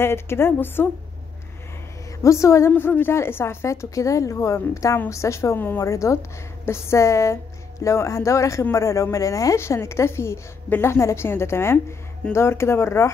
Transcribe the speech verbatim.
كده. بصوا بصوا هو ده المفروض بتاع الاسعافات وكده، اللي هو بتاع مستشفى وممرضات، بس لو هندور اخر مره لو ملقناهاش هنكتفي باللي احنا لابسينه ده. تمام، ندور كده بالراحه.